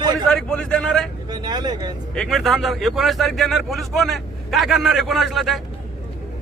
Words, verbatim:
एकोणीस तारीख पोलीस देणार आहे. न्यायालय एक मिनिट थांब. एकोणीस तारीख देणार पोलीस कोण आहे? काय करणार एकोणासला ते?